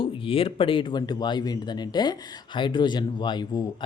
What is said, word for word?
ఏర్పడేటువంటి వాయువు ఏంటిదని అంటే హైడ్రోజన్ వాయువు.